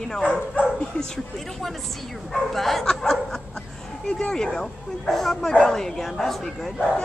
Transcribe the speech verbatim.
You know, he's really They don't want to see your butt. Hey, there you go. Rub my belly again. That'd be good.